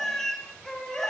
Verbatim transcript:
(no speech)